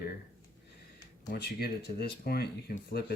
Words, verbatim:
here. Once you get it to this point, you can flip it